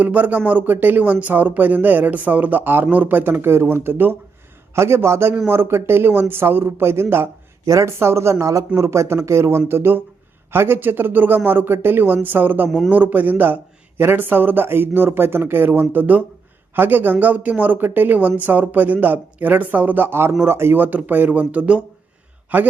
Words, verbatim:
ಗುಲ್ಬರ್ಗ ಮಾರುಕಟ್ಟೆಯಲ್ಲಿ ಒಂದು ಸಾವಿರ ರೂಪಾಯಿದಿಂದ ಎರಡು ಸಾವಿರದ ಆರುನೂರು ರೂಪಾಯಿ ತನಕ ಇರುವಂಥದ್ದು. ಹಾಗೆ ಬಾದಾಮಿ ಮಾರುಕಟ್ಟೆಯಲ್ಲಿ ಒಂದು ಸಾವಿರ ರೂಪಾಯಿದಿಂದ ಎರಡು ಸಾವಿರದ ನಾಲ್ಕುನೂರು ರೂಪಾಯಿ ತನಕ ಇರುವಂಥದ್ದು. ಹಾಗೆ ಚಿತ್ರದುರ್ಗ ಮಾರುಕಟ್ಟೆಯಲ್ಲಿ ಒಂದು ಸಾವಿರದ ಮುನ್ನೂರು ರೂಪಾಯಿದಿಂದ ಎರಡು ಸಾವಿರದ ಐದುನೂರು ರೂಪಾಯಿ ತನಕ ಇರುವಂಥದ್ದು. ಹಾಗೆ ಗಂಗಾವತಿ ಮಾರುಕಟ್ಟೆಯಲ್ಲಿ ಒಂದು ಸಾವಿರ ರೂಪಾಯಿದಿಂದ ಎರಡು ಸಾವಿರದ ಆರುನೂರ ಐವತ್ತು ರೂಪಾಯಿ ಇರುವಂಥದ್ದು. ಹಾಗೆ